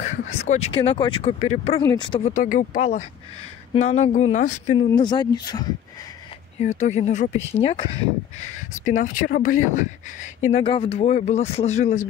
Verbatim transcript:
как с кочки на кочку перепрыгнуть, что в итоге упала на ногу, на спину, на задницу. И в итоге на жопе синяк. Спина вчера болела. И нога вдвое была, сложилась.